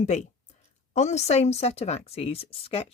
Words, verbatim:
B. On the same set of axes, sketch